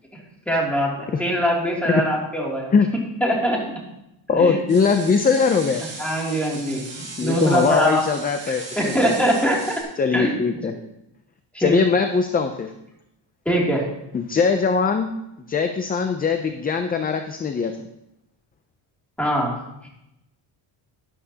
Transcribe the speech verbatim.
क्या बात है, तीन लाख बीस हजार आपके हो गए। ओ, तीन लाख बीस हजार हो गया। हाँ जी, हाँ जी। ये तो दूसरा हवा पड़ा हवाई चल रहा है पैसे का। आप। चलिए ठीक है। चलिए ठीक। मैं पूछता हूँ फिर। ठीक है। जय जवान जय किसान जय विज्ञान का नारा किसने दिया था? हाँ।